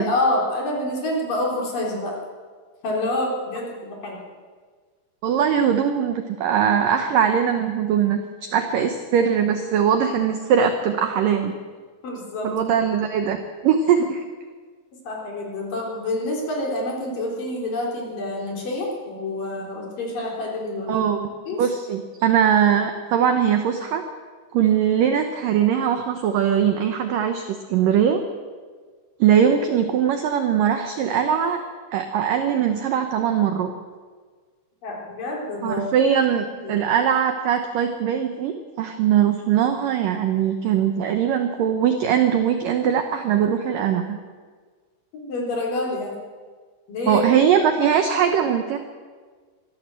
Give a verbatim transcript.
اه انا بالنسبه لي تبقى اوفر سايز بقى، فاللي هو بجد تبقى حلوه. والله هدومهم بتبقى احلى علينا من هدومنا، مش عارفه ايه السر، بس واضح ان السرقه بتبقى حلال في بالظبط الوضع اللي زي ده. صح جدا. طب بالنسبه للاماكن، انت قلت لي دلوقتي المنشيه وقلت لي شارع خالد بن الوليد اه كويس. بصي انا طبعا هي فسحه كلنا اتهريناها واحنا صغيرين، اي حد عايش في اسكندريه لا يمكن يكون مثلا ما راحش القلعه اقل من سبع تمن مرات. لا بجد ده حرفيا القلعه بتاعت قايتباي دي احنا رحناها، يعني كان تقريبا كو ويك اند ويك اند لا احنا بنروح القلعه. للدرجه دي يعني؟ هو ليه؟ هي ما فيهاش حاجه ممتعه.